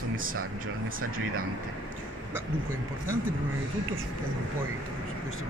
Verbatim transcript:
messaggio, il messaggio di Dante? Beh, dunque è importante prima di tutto, suppongo poi su questo